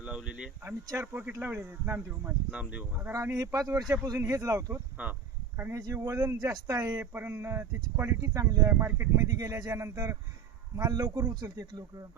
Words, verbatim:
लावलेली आहे? आम्ही चार पॉकेट लावलेले आहेत नामदेव माझे. नामदेव तर आम्ही हे पाच वर्षापासून हेच लावतो. हा, कारण याची वजन जास्त आहे, पण त्याची क्वालिटी चांगली आहे. मार्केटमध्ये गेल्याच्या नंतर माल लवकर उचलतात लोक.